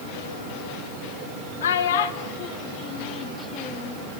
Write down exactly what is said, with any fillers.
I actually need to